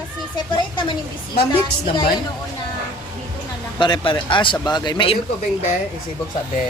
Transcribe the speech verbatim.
Kasi separate naman yung bisita. Ma-mix naman. Dito na lahat. Pare-pare. Ah, sa bagay. May iba ko beng be, isibog sa be.